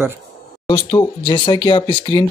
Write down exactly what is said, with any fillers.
दोस्तों जैसा कि आप स्क्रीन